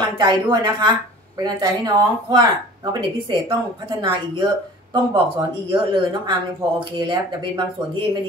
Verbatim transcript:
กำลังใจด้วยนะคะเป็นกำลังใจให้น้องเพราะว่าน้องเป็นเด็กพิเศษต้องพัฒนาอีกเยอะต้องบอกสอนอีกเยอะเลยน้องอาร์มยังพอโอเคแล้วแต่เป็นบางส่วนที่ไม่